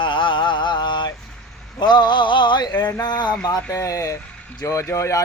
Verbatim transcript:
હોય એના માટે જોજો.